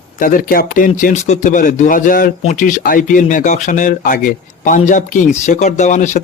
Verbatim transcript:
তাদের captain change করতে পারে দু হাজার পঁচিশ আইপিএল মেগা অকশনের আগে। পাঞ্জাব কিংস শেখর ধাওয়ানের সাথে